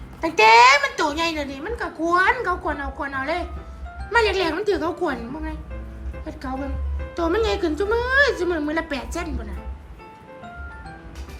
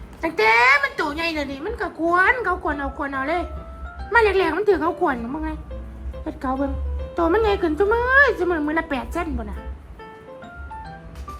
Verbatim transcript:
แต่แกมันตัวใหญ่เลยนี่มันก็ควรเขาควรเอาควรเอาเลยมาแรกๆมันถือเขาควรมั้งไงเปิดเขาเบิ่งตัวมันใหญ่ขึ้นจุ้มือจุ้มือมือละแปดเส้นปุ่นน่ะ